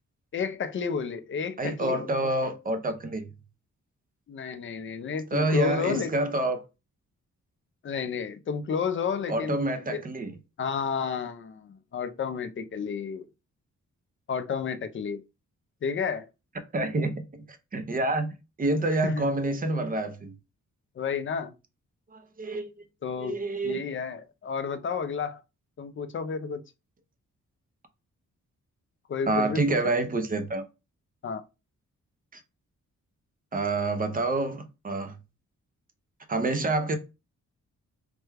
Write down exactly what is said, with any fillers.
एक टकली बोली, एक आई टकली। ऑटो ऑटोकली। नहीं नहीं नहीं नहीं, तो तुम क्लोज यार हो इसका लेकिन। तो नहीं नहीं, तुम क्लोज हो लेकिन फिर। ऑटोमेटिकली। हाँ, ऑटोमेटिकली। ऑटोमेटिकली। ठीक है। यार ये तो यार कॉम्बिनेशन बन रहा है फिर। वही ना। तो यही है। और बताओ अगला, तुम पूछो फिर कुछ। कोई कुछ हाँ भी ठीक है, मैं पूछो। ही पूछ लेता हूँ। हाँ। आ, बताओ। आ, हमेशा आपके